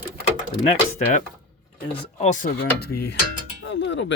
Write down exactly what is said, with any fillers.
The next step is also going to be a little bit